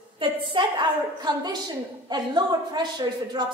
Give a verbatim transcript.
that set our condition at lower pressure if it drops